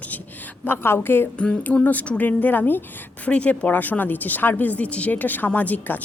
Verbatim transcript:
করছি, বা কাউকে অন্য স্টুডেন্টদের আমি ফ্রিতে পড়াশোনা দিচ্ছি, সার্ভিস দিচ্ছি, সেটা সামাজিক কাজ